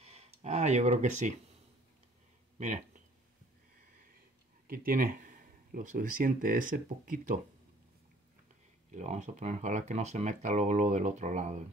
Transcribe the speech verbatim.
Ah, yo creo que sí. Miren. Aquí tiene lo suficiente, ese poquito. Y lo vamos a poner, ojalá que no se meta luego lo del otro lado.